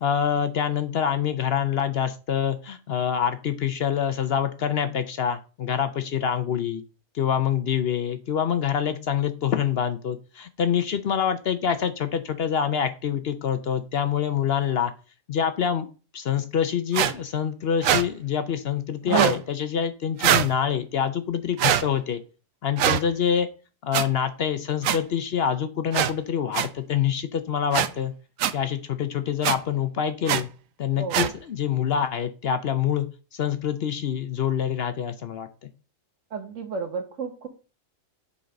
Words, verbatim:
अ, त्यानंतर आम्ही घरांना जास्त अ, आर्टिफिशियल सजावट करण्यापेक्षा घरापाशी रांगोळी किंवा मग दिवे किंवा मग घराला एक चांगले तोरण बांधतो. तर निश्चित मला वाटतंय की अशा छोट्या-छोट्या ज्या आम्ही ॲक्टिव्हिटी करतो, त्यामुळे मुलांना जे आपल्या संस्कृतीची संस्कृती जी आपली संस्कृती आहे, त्याच्याशी आहे त्यांची जी नाळ आहे, ती अजून कुठेतरी घट्ट होते आणि त्यांचं जे अ, नातं आहे संस्कृतीशी अजून कुठे ना कुठेतरी वाढतं. तर निश्चितच मला वाटतं की असे छोटे-छोटे जर आपण उपाय केले, तर हो. नक्कीच जे मुलं आहेत, ते आपल्या मूळ संस्कृतीशी जोडलेले राहतील असं मला वाटतंय. अगदी बरोबर. खूप खूप